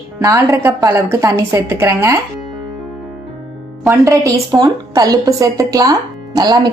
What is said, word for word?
நாலரை கப் அளவுக்கு தண்ணி சேர்த்துக்கிறேங்க. ஒன்றரை டீஸ்பூன் கல்லுப்பு சேர்த்துக்கலாம். நல்லா